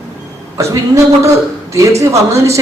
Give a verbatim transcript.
പക്ഷെ പിന്നെ അങ്ങോട്ട് തിയേറ്ററിൽ വന്നതിന്